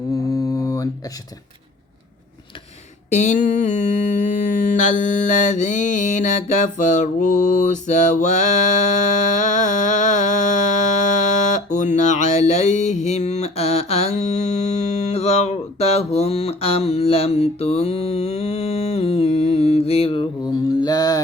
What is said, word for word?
একসাথে ইন্নাল্লাযীনা কাফারু সাওয়াউন আলাইহিম আআনযারতাহুম আম লাম তুনযিরহুম লা